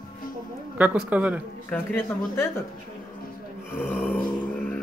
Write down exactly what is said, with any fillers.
Как вы сказали? Конкретно вот этот?